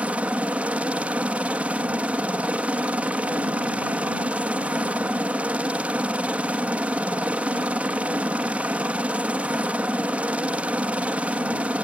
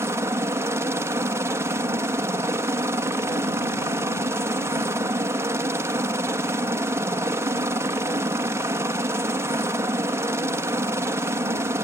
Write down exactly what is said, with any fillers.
(no speech)